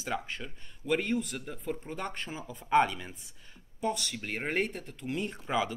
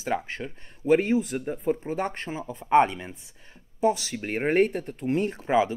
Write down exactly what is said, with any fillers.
structure were used for production of aliments, possibly related to milk products